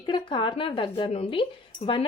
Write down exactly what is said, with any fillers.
ఇక్కడ కార్నర్ దగ్గర నుండి వన్